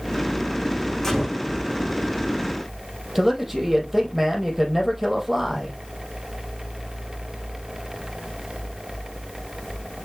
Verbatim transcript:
To look at you, you'd think, ma'am, you could never kill a fly.